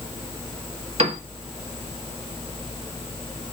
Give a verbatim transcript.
(no speech)